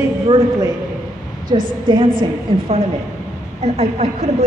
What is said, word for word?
vertically just dancing in front of me. And I, I couldn't believe